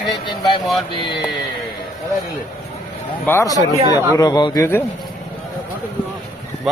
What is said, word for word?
બારસો રૂપિયા પૂરો ભાવ થયો છે.